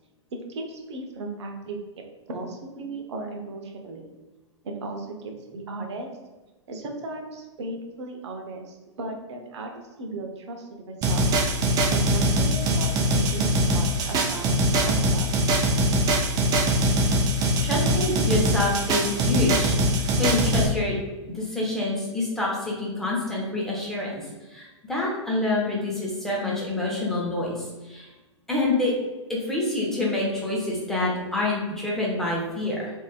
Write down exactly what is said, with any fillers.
It keeps me from acting impulsively or emotionally. It also keeps me honest, and sometimes painfully honest, but that honesty builds trust in myself. And trusting yourself isn't just about self-love. Trusting yourself is huge. When you trust your decisions, you stop seeking constant reassurance. That alone reduces so much emotional noise. And it, it frees you to make choices that aren't driven by fear.